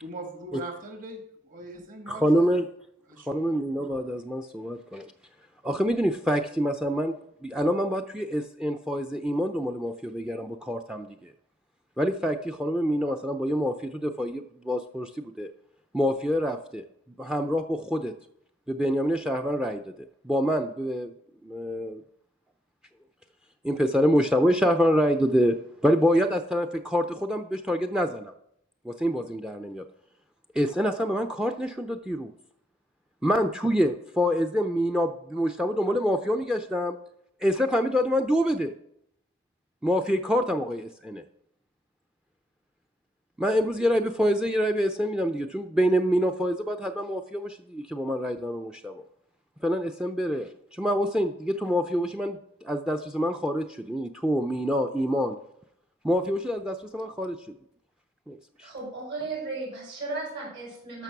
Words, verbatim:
رو ما رو رفتن رای آیه حسین خانم خانم مینا بعد از من صحبت کنه. آخه میدونی فکتی مثلا من الان من باید توی اس ان فایز ایمان دنبال مافیا بگردم با کارتم دیگه، ولی فکتی خانم مینا مثلا با یه مافیا تو دفاعی بازپرسی بوده، مافیا رفته همراه با خودت به بنیامین شهروند رای داده، با من به این پسر مجتبی شهروند رای داده، ولی باید از طرف کارت خودم بهش تارگت نزنم، واسه این بازیم در نمیاد. اس ان اصلا به من کارت نشون داد دیروز. من توی فائزه مینا مجتبی دنبال مافیا میگشتم، اس ان فهمید داد من دو بده. مافیا کارتم آقای اس انه. من امروز یه رای به فائزه یه رای به اس ان میدم دیگه، چون بین مینا فائزه باید حتما مافیا باشه دیگه که با من رای دادن به مجتبی. فعلا اس ان بره، چون من حسین دیگه تو مافیا باشی من از دسترس من خارج شدی. یعنی تو مینا ایمان مافیا باشی از دسترس من خارج شدی. خب آقای ری پس چرا اصلا اسم من